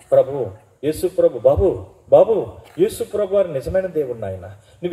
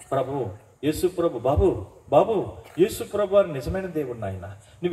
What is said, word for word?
ప్రభు యేసు ప్రభు బాబు బాబు యేసు ప్రభు వారు నిజమైన దేవుడు నాయన.